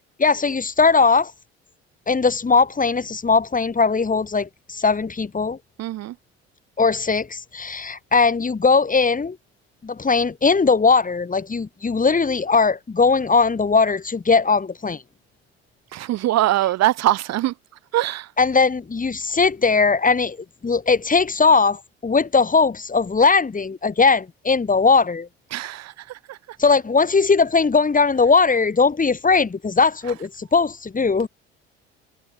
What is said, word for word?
Yeah, so you start off in the small plane. It's a small plane, probably holds like seven people Mm-hmm. or six, and you go in the plane in the water. Like you you literally are going on the water to get on the plane. Whoa, that's awesome. And then you sit there and it it takes off with the hopes of landing again in the water. So like once you see the plane going down in the water, don't be afraid because that's what it's supposed to do.